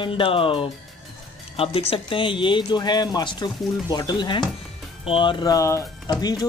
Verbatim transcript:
and uh, आप देख सकते हैं ये जो है मास्टर कूल बॉटल हैं और uh, अभी जो